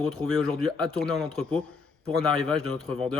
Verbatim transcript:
Retrouver aujourd'hui à tourner en entrepôt pour un arrivage de notre vendeur.